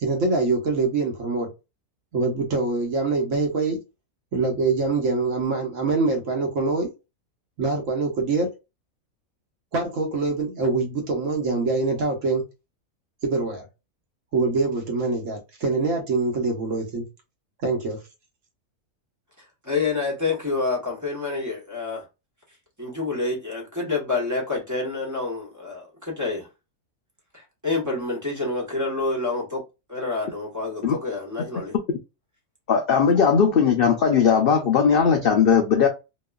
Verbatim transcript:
tina te da yo ke le bien promote wa buto jam nei be ko la ke jam jam amen mer pa no ko loy lar ko no ko dier kwat ko ko le ben a wi buto mo jam ga ina taw twen everywhere who will be able to manage that can anything ke le bulo thank you again I thank you uh, campaign manager uh in jugule ke de balle ko ten no ke tay implementation of kira lo long to era no ko ga ko ya nationally am ba ja du punya jam ka ju ja ba ko ban ya la chan be